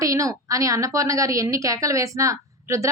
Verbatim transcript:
ఈను అని అన్నపూర్ణ గారు ఎన్ని కేకలు వేసినా రుద్ర